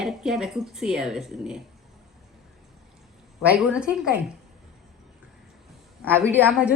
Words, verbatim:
ક્યારેક ઉપસી આવે છે ને વાગ્યું નથી ને કાંઈ આ વિડીયો આમાં